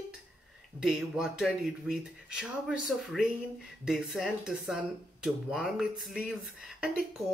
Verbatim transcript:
They watered it with showers of rain. They sent the sun to warm its leaves, and they called